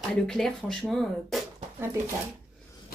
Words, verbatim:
à Leclerc, franchement, euh, impeccable.